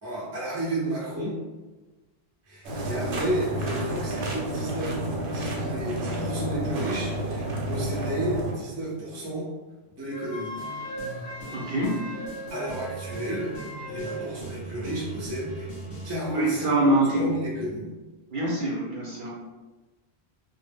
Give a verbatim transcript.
à l'arrivée de Macron, et après, je crois que c'était dix-neuf pour cent des plus riches possédaient dix-neuf pour cent de l'économie. Ok. À l'heure actuelle, les vingt pour cent des plus riches possèdent quarante pour cent de l'économie. Bien sûr, bien sûr.